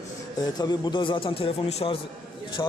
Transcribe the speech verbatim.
E, tabii burada zaten telefonun şarj, şarj